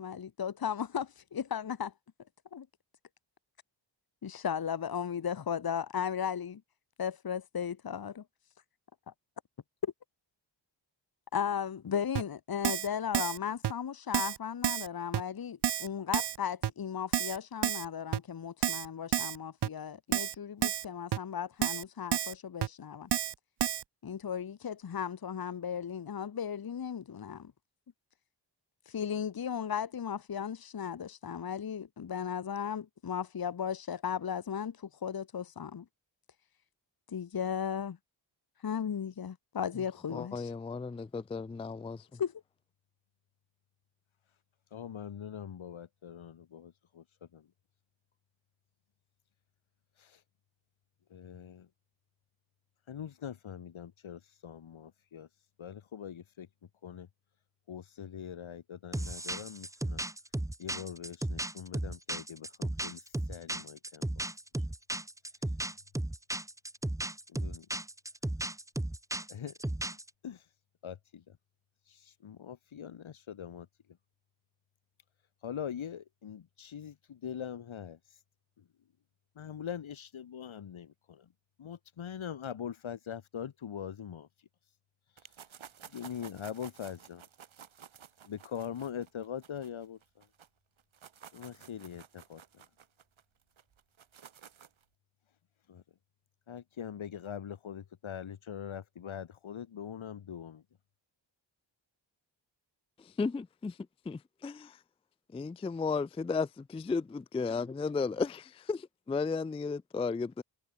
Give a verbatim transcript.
ولی دوتا مافیا قرار تارگت کنم ایشالله به امید خدا. امیرعلی بفرست دیتا رو. ام، ببین اه، دلارام من سامو شهروند ندارم ولی اونقدر قطعی مافیاش هم ندارم که مطمئن باشم مافیا. یه جوری بود که مثلا باید هنوز حرفاشو بشنوم. اینطوری که تو- هم تو هم برلین ها برلین نمیدونم فیلینگی اونقدی مافیانش نداشتم ولی به نظرم مافیا باشه قبل از من تو خود تو سام دیگه. همین دیگه، بازی خوبی باشه. خواهی ما رو نگاه داره نماز می‌خونه. آقا ممنونم بابت ران، باز خوش شدم. اه، هنوز نفهمیدم چرا سام مافیاست، ولی خب اگه فکر میکنه حوصله رأی دادن ندارم میتونم یه بار بهش نشون بدم که اگه بخوام خیلی سری مایکم باز بشه. میدونی آتیلا مافیا نشدم آتیلا. حالا یه چیزی تو دلم هست، معمولا اشتباه هم نمی کنم. مطمئنم ابوالفضل رفتاری تو بازی مافیاست. یعنی ابوالفضل جان، به کارما اعتقاد داری ابوالفضل؟ من خیلی اعتقاد دارم. آره. هر کی هم بگه قبل خودت تو تحلیل چرا رفتی بعد خودت، به اونم دو میدم. این که معارفه دست پیشت بود که همینه داره ولی من دیگه تارگت